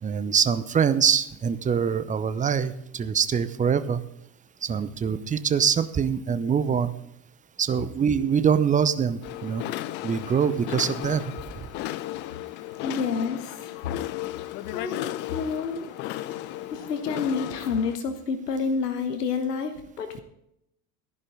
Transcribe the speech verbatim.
And some friends enter our life to stay forever, some to teach us something and move on. So we, we don't lose them, you know. We grow because of them. Yes. You know, we can meet hundreds of people in life, real life, but